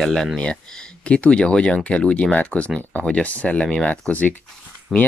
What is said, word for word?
kell lennie. Ki tudja, hogyan kell úgy imádkozni, ahogy a szellem imádkozik.